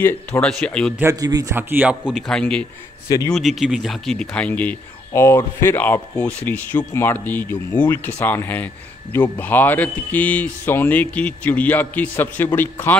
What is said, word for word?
ये थोड़ा सी अयोध्या की भी झांकी आपको दिखाएंगे, सरयू जी की भी झांकी दिखाएंगे और फिर आपको श्री शिव कुमार जी जो मूल किसान हैं, जो भारत की सोने की चिड़िया की सबसे बड़ी खान